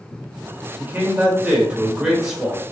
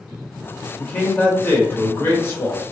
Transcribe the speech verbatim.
You came that day to a great swamp.